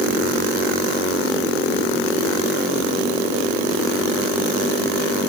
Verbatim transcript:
(no speech)